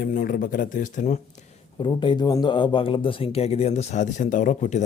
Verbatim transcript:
ನಿಮ್ನೋಡ್ರಿ ಬೇಕಾರೆ ತಿಳಿಸ್ತೇನೆ. ರೂಟ್ ಐದು ಒಂದು ಅಭಾಗಲಬ್ಧ ಸಂಖ್ಯೆ ಆಗಿದೆ ಎಂದು ಸಾಧಿಸಿ ಅಂತ ಅವರು ಕೊಟ್ಟಿದ್ದಾರೆ.